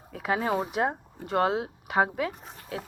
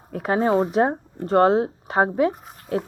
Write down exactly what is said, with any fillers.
এখানে ওর যা জল থাকবে এতে